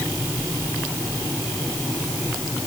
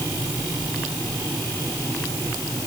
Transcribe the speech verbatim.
(no speech)